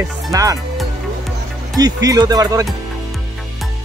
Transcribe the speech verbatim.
স্নান কি ফিল হতে পারে তোরা